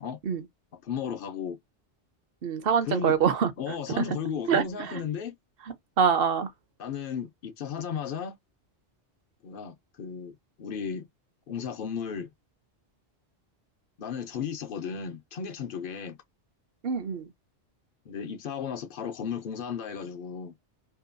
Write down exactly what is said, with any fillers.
어? 응. 아, 밥 먹으러 가고 응, 사원증 그런 걸고. 어 사람들 걸고 그런 거 생각했는데 어, 어. 나는 입사하자마자 뭐야 그 우리 공사 건물 나는 저기 있었거든 청계천 쪽에 응, 응. 근데 입사하고 나서 바로 건물 공사한다 해가지고